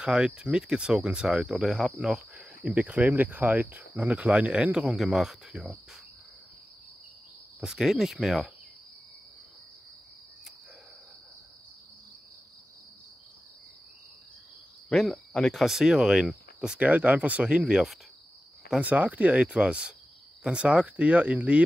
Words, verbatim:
mitgezogen seid oder ihr habt noch in Bequemlichkeit noch eine kleine Änderung gemacht, ja, das geht nicht mehr. Wenn eine Kassiererin das Geld einfach so hinwirft, dann sagt ihr etwas. Dann sagt ihr in Liebe,